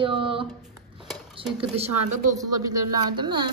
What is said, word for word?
Çünkü dışarıda bozulabilirler değil mi?